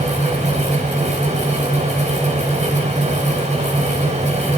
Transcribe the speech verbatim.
(no speech)